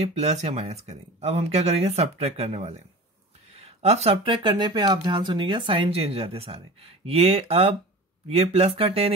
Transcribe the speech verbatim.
Plus या minus करेंगे। अब हम क्या करेंगे, सब्ट्रैक्ट करने वाले हैं। अब सब्ट्रैक्ट करने पे आप ध्यान सुनिएगा, साइन चेंज हो जाते सारे। ये अब ये प्लस का टेन